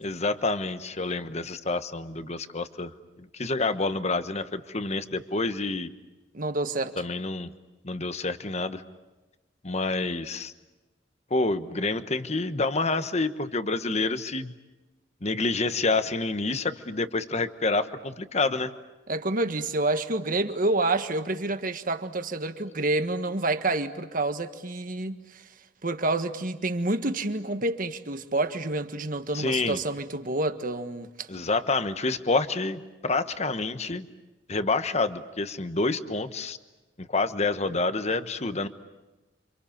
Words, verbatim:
Exatamente, eu lembro dessa situação do Douglas Costa. Quis jogar a bola no Brasil, né? Foi pro Fluminense depois e Não deu certo. também não, não deu certo em nada. Mas, pô, o Grêmio tem que dar uma raça aí, porque o brasileiro se negligenciar assim no início e depois pra recuperar fica complicado, né? É como eu disse, eu acho que o Grêmio, eu acho, eu prefiro acreditar com o torcedor que o Grêmio não vai cair por causa que por causa que tem muito time incompetente. O Sport e a Juventude não estão numa situação Sim, muito boa, tão exatamente. O esporte praticamente rebaixado, porque assim, dois pontos em quase dez rodadas é absurdo, né?